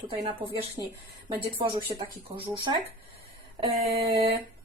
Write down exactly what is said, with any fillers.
tutaj na powierzchni będzie tworzył się taki korzuszek.